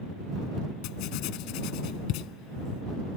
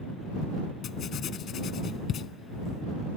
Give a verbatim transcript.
(no speech)